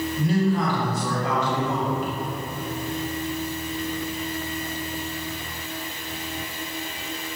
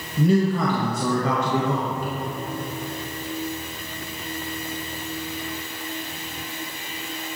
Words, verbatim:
New continents are about to be formed.